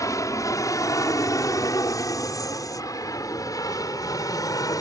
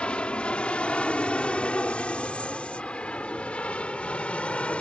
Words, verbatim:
(no speech)